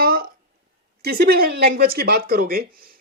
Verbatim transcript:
किसी भी लैंग्वेज की बात करोगे